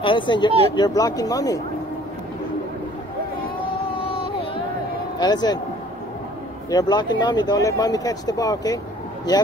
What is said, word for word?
Allison, you're, you're, you're blocking mommy. Allison, you're blocking mommy. Don't let mommy catch the ball, okay?